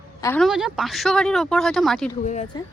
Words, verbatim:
এখনো পর্যন্ত পাঁচশো গাড়ির ওপর হয়তো মাটি ঢুকে গেছে।